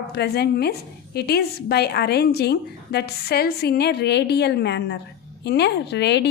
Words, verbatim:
present means it is by arranging that cells in a radial manner. In a radial